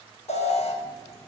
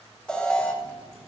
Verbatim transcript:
(no speech)